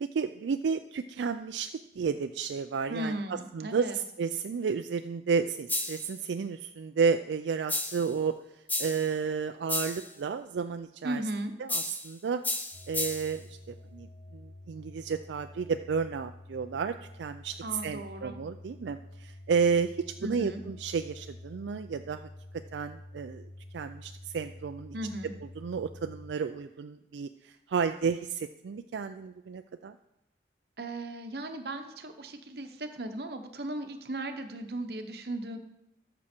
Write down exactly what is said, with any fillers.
Peki, bir de tükenmişlik diye de bir şey var. Yani, Hımm, aslında evet. stresin ve üzerinde se stresin senin üstünde, eee, yarattığı o, eee, ağırlıkla zaman Hı hı. içerisinde aslında, eee, işte, hani, ımm, İngilizce tabiriyle burnout diyorlar, tükenmişlik A, doğru. sendromu, değil mi? Eee, hiç Hı buna hı. yakın bir şey yaşadın mı ya da hakikaten, eee, tükenmişlik sendromunun Hı hı. içinde buldun mu? O tanımlara uygun bir hâlde hissettin mi kendini bugüne kadar? Eee, yani, ben hiç o o şekilde hissetmedim ama bu tanımı ilk nerede duydum diye düşündüğüm